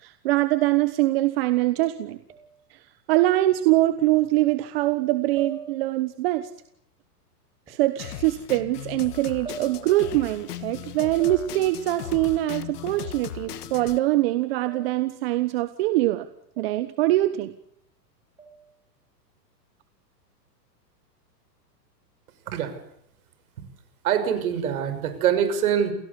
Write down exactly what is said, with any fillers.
rather than a single final judgment, aligns more closely with how the brain learns best. Such systems encourage a growth mindset where mistakes are seen as opportunities for learning rather than signs of failure. Right? What do you think? Yeah, I thinking that the connection